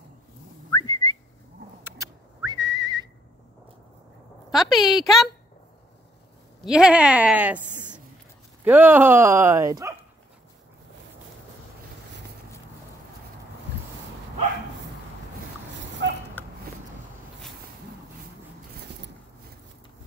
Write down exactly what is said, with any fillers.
Puppy, come. Yes. Good.